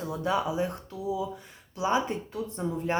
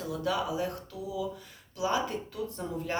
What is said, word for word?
Да? Але хто платить, тут замовляє.